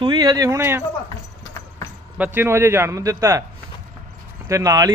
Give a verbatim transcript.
ਸੂਈ ਹਜੇ ਹੁਣੇ ਆ, ਬੱਚੇ ਨੂੰ ਹਜੇ ਜਨਮ ਦਿੱਤਾ ਤੇ ਨਾਲ ਹੀ